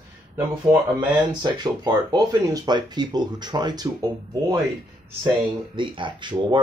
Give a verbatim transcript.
Number four, a man's sexual part, often used by people who try to avoid saying the actual word.